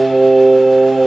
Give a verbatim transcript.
(no speech)